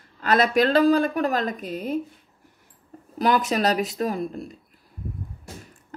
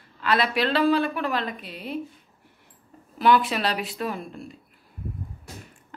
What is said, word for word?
అలా పిలవడం వల్ల కూడా వాళ్ళకి మోక్షం లభిస్తూ ఉంటుంది.